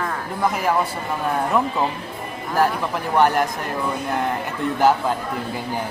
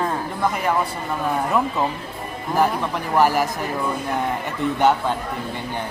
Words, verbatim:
Lumaki ako sa mga rom-com na ipapaniwala sa'yo na ito yung dapat, ito yung ganyan.